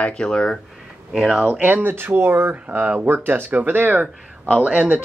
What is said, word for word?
spectacular. And I'll end the tour, uh, work desk over there. I'll end the